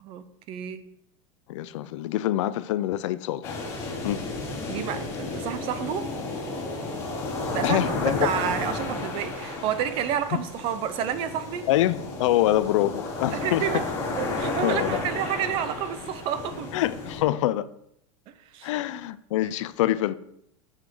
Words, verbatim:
اوكي. ما جاش معاه في اللي جه في معاه في الفيلم ده سعيد صالح. جه مع صاحب صاحبه؟ لا صاحب بتاع اشرف عبد الباقي. هو تاني كان ليه علاقه بالصحاب. سلام يا صاحبي. ايوه هو ده برافو. بقول لك كان ليه حاجه ليها علاقه بالصحاب. هو ده. ماشي اختاري فيلم.